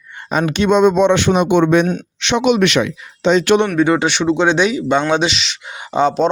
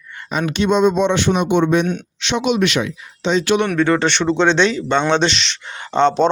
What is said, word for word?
আর কিভাবে পড়াশোনা করবেন সকল বিষয়। তাই চলুন ভিডিওটা শুরু করে দেই। বাংলাদেশ